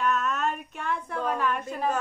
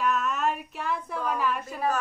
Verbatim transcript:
यार क्या सब अनार